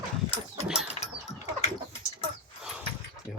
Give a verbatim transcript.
(no speech)